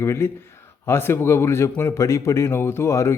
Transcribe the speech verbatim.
వెళ్ళి ఆసేపు కబుర్లు చెప్పుకొని పడి పడి నవ్వుతూ ఆరోగ్య